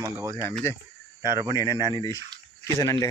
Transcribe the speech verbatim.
मगाएको थियो हामी चाहिँ टाढो पनि होइन नानीले के छ नानी